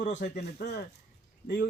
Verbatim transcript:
Terus saya itu